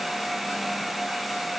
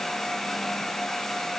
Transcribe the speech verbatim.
(no speech)